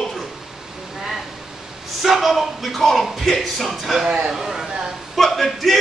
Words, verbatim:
through. Some of them, we call them pits sometimes. Yeah. But the